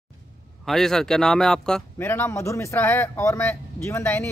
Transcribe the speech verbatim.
हाँ जी सर, क्या नाम है आपका? मेरा नाम मधुर मिश्रा है और मैं जीवन दायिनी